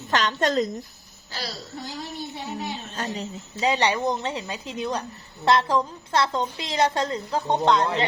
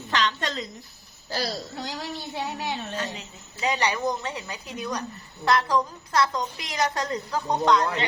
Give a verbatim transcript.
สามสลึงเออหนูยังไม่มีซื้อให้แม่หนูเลยอันนี้ได้หลายวงแล้วเห็นไหมที่นิ้วอ่ะสะสมสะสมปีละสลึงก็ครบบาท